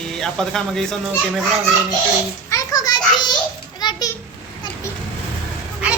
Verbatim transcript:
ਤੇ ਆਪਾਂ ਦਿਖਾਵਾਂਗੇ ਤੁਹਾਨੂੰ ਕਿਵੇਂ ਬਣਾਉਂਦੇ ਨੇ ਕੜੀ। ਦੇਖੋ ਗੱਡੀ ਗੱਡੀ ਗੱਡੀ